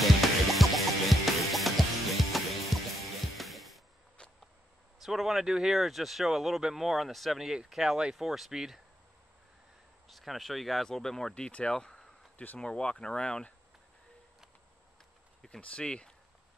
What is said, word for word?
So what I want to do here is just show a little bit more on the seventy-eight Calais four-speed. Just kind of show you guys a little bit more detail. Do some more walking around. You can see